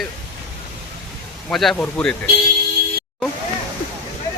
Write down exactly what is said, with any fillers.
मजा भरपूर येते.